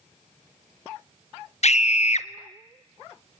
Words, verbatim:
(no speech)